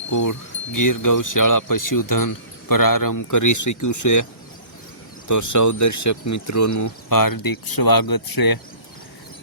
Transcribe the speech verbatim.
કુળ ગીર ગૌશાળા પશુધન પ્રારંભ કરી શક્યું છે। તો સૌ દર્શક મિત્રોનું હાર્દિક સ્વાગત છે।